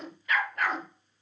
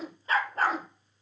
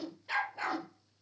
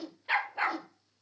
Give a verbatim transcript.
(no speech)